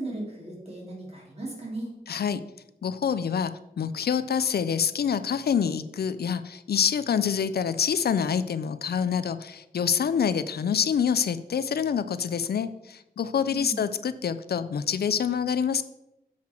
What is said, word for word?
なる工夫って何かありますかね？はい。ご褒美は目標達成で好きなカフェに行くやいっしゅうかん続いたら小さなアイテムを買うなど予算内で楽しみを設定するのがコツですね。ご褒美リストを作っておくとモチベーションも上がります。